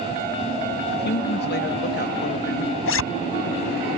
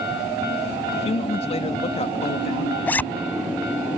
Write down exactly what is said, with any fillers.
A few moments later, the lookout called down.